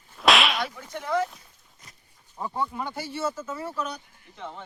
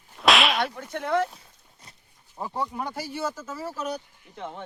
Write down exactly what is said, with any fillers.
આવી પરીક્ષા લેવાય કોક મને થઈ ગયો તો તમે શું કરો?